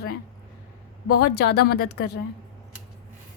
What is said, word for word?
रहे हैं, बहुत ज़्यादा मदद कर रहे हैं।